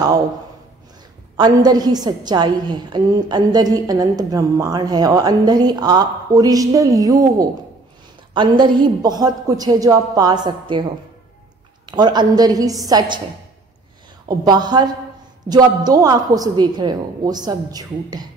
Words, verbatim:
आओ, अंदर ही सच्चाई है, अंदर ही अनंत ब्रह्मांड है और अंदर ही आप ओरिजिनल यू हो। अंदर ही बहुत कुछ है जो आप पा सकते हो और अंदर ही सच है और बाहर जो आप दो आंखों से देख रहे हो वो सब झूठ है।